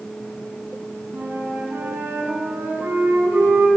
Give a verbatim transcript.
(no speech)